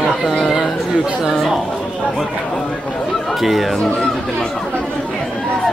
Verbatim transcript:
Yüksel'in